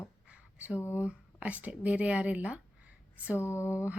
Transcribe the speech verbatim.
So ಅಷ್ಟೇ, ಬೇರೆ ಯಾರಿಲ್ಲ. ಸೊ